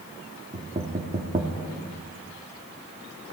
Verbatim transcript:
(no speech)